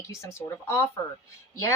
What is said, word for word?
you some sort of offer. Yeah,